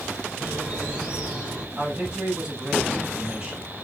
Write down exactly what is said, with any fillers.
Our victory was a great information.